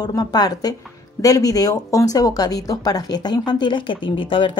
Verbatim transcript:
Forma parte del video once bocaditos para fiestas infantiles que te invito a ver